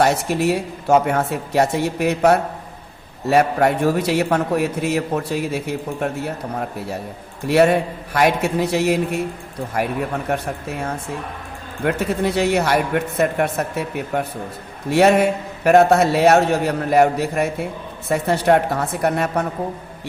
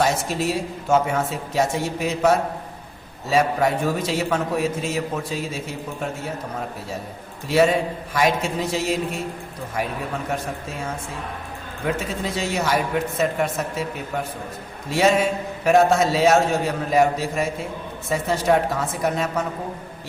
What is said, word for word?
Size के लिए तो आप यहाँ से क्या चाहिए पेज पर, लेफ्ट राइट जो भी चाहिए अपन को, ए थ्री ए फोर चाहिए, देखिए ए फोर कर दिया तो हमारा पेज आ गया। क्लियर है। हाइट कितनी चाहिए इनकी, तो हाइट भी अपन कर सकते हैं यहाँ से। विड्थ कितनी चाहिए, हाइट विड्थ सेट कर सकते हैं, पेपर सोर्स। क्लियर है। फिर आता है लेआउट, जो अभी हमने लेआउट देख रहे थे। सेक्शन स्टार्ट कहाँ से करना है अपन को,